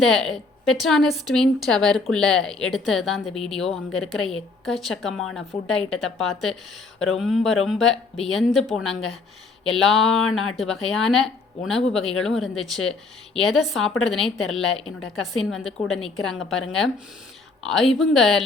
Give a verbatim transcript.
இந்த பெட்ரானஸ் ட்வின் டவருக்குள்ளே எடுத்தது தான் இந்த வீடியோ. அங்கே இருக்கிற எக்கச்சக்கமான ஃபுட் ஐட்டத்தை பார்த்து ரொம்ப ரொம்ப வியந்து போனாங்க. எல்லா நாட்டு வகையான உணவு வகைகளும் இருந்துச்சு. எதை சாப்பிட்றதுனே தெரில. என்னோடய கசின் வந்து கூட நிற்கிறாங்க பாருங்கள். இவங்க